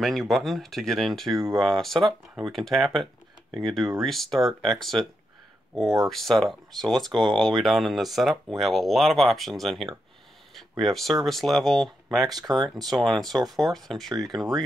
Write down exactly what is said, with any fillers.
menu button to get into uh, setup. We can tap it. You can do restart, exit, or setup. So let's go all the way down in the setup. We have a lot of options in here. We have service level, max current, and so on and so forth. I'm sure you can read